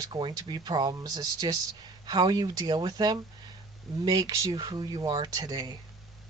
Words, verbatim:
going to be problems. It's just how you deal with them makes you who you are today.